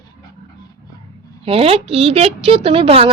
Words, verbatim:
হ্যাঁ, কি দেখছো তুমি? ভাঙা